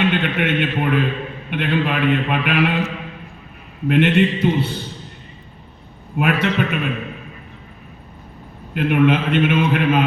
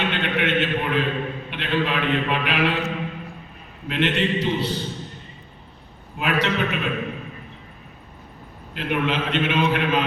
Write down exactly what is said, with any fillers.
കെട്ടഴിഞ്ഞപ്പോൾ അദ്ദേഹം പാടിയ പാട്ടാണ് ബെനഡിക്തൂസ്, വാഴ്ത്തപ്പെട്ടവൻ എന്നുള്ള അതിമനോഹരമായ